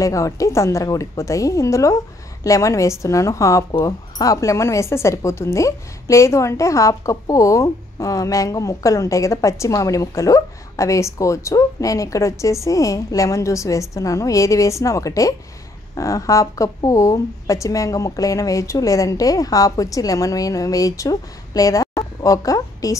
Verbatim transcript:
కాబట్టి తొందరగా ఉడికిపోతాయి. ఇందులో లెమన్ వేస్తున్నాను. హాఫ్ హాఫ్ లెమన్ వేస్తే సరిపోతుంది. లేదు అంటే హాఫ్ కప్పు మ్యాంగో ముక్కలు ఉంటాయి కదా, పచ్చి మామిడి ముక్కలు, అవి వేసుకోవచ్చు. నేను ఇక్కడ వచ్చేసి లెమన్ జ్యూస్ వేస్తున్నాను. ఏది వేసినా ఒకటే. హాఫ్ కప్పు పచ్చి మ్యాంగో ముక్కలైనా వేయచ్చు, లేదంటే హాఫ్ వచ్చి లెమన్ వేయచ్చు, లేదా ఒక టీ